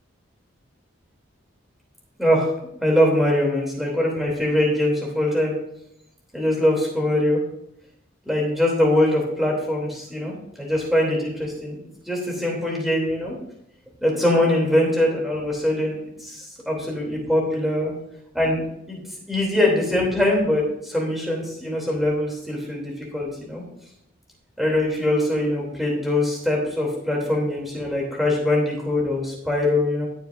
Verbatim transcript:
Oh, I love Mario, man. It's like one of my favorite games of all time. I just love Super Mario. Like just the world of platforms, you know. I just find it interesting. It's just a simple game, you know, that someone invented, and all of a sudden it's absolutely popular. And it's easy at the same time, but some missions, you know, some levels still feel difficult, you know. I don't know if you also, you know, played those types of platform games, you know, like Crash Bandicoot or Spyro, you know.